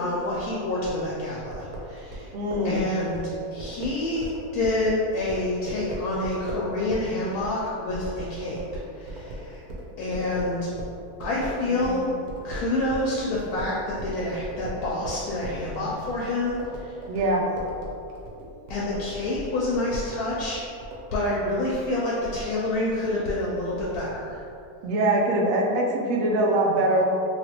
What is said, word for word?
um, what he wore to the Met Gala. Mm. And he did a take on a Korean hanbok with a cape. And I feel kudos to the fact that they did a, that Boss did a hanbok for him. Yeah. And the cape was a nice touch, but I really feel like the tailoring could have been a little bit better. Yeah, I could have executed it a lot better.